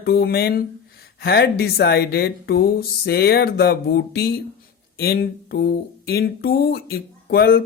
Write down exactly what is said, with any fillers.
two men had decided to share the booty into into equal